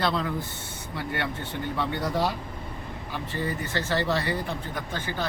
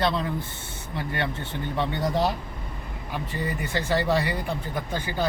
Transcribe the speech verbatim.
माणूस म्हणजे आमचे सुनील बांबे दादा, आमचे देसाई साहेब आहेत, आमचे दत्ता शेट आहेत.